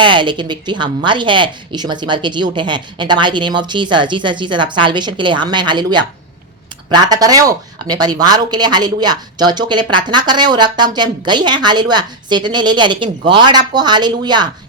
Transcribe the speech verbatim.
है, लेकिन विक्ट्री हमारी है। यीशु मसीह मर के जी उठे हैं। In the mighty name of Jesus, Jesus Jesus आप साल्वेशन के लिए हम मैं हालेलुया प्रार्थना कर रहे हो, अपने परिवारों के लिए हालेलुया, चर्चों के लिए प्रार्थना कर रहे हो। रक्त हम जम गई है हालेलुया, सेटन ने ले लिया, लेकिन गॉड आपको हालेलुया